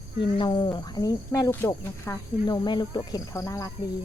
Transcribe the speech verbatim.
ฮินโนอันนี้แม่ลูกดกนะคะฮินโนแม่ลูกดกเห็นเขาน่ารักดี